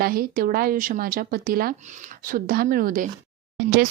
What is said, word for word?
आहे तेवढं आयुष्य माझ्या पतीला सुद्धा मिळू दे. म्हणजे